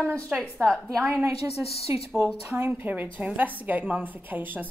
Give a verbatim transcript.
Demonstrates that the Iron Age is a suitable time period to investigate mummification